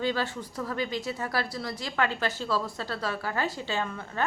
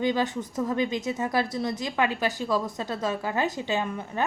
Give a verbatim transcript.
বা সুস্থভাবে বেঁচে থাকার জন্য যে পারিপার্শ্বিক অবস্থাটা দরকার হয় সেটাই আমরা